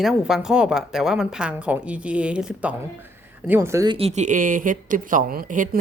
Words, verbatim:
นะหูฟังครอบอะแต่ว่ามันพังของ อี จี เอ เอช สิบสอง อันนี้ผมซื้อ อี จี เอ เอช สิบสอง เอช